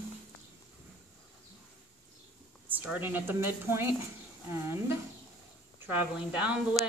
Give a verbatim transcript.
Starting at the midpoint and traveling down the leg.